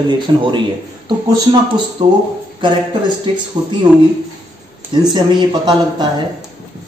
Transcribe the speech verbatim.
reaction हो रही है, तो कुछ ना कुछ तो कैरेक्टरिस्टिक्स होती होंगी जिनसे हमें ये पता लगता है